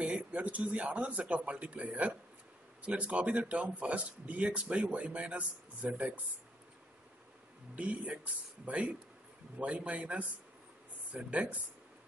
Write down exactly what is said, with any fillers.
we have to choose the another set of multiplier. So let's copy the term first, dx by y minus zx. Dx by y minus zx